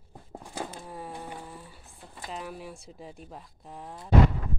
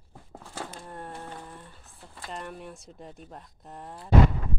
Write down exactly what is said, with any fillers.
uh, sekam yang sudah dibakar.